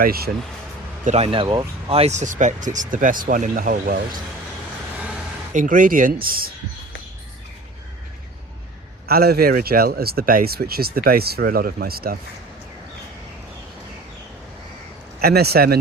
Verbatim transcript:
that I know of. I suspect it's the best one in the whole world. Ingredients: aloe vera gel as the base, which is the base for a lot of my stuff. M S M and